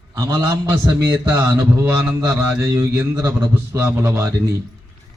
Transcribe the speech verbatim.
అమలాంబ సమేత అనుభవానంద రాజయోగేంద్ర ప్రభుస్వాముల వారిని